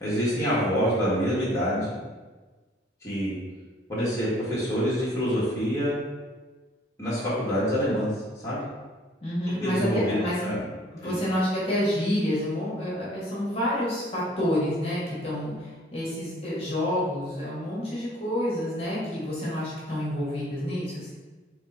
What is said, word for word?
Existem avós da mesma idade que podem ser professores de filosofia nas faculdades alemãs, sabe. Uhum. Super Mas até desenvolvidos, mas é, sim. você não acha que até as gírias, um mon eh eh, são vários fatores, né, que estão esses, eh, jogos, é um monte de coisas, né, que você não acha que estão envolvidas nisso, assim?